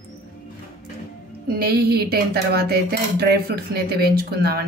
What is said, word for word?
నెయ్యి హీట్ అయిన తర్వాత అయితే డ్రై ఫ్రూట్స్ని అయితే వేయించుకుందామండి.